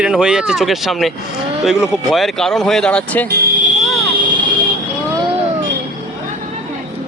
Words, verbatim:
Train হয়ে যাচ্ছে চোখের সামনে, তো এগুলো খুব ভয়ের কারণ হয়ে দাঁড়াচ্ছে।